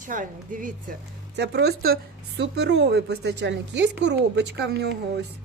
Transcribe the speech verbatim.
Постачальник, дивіться, це просто суперовий постачальник. Є коробочка в нього ось.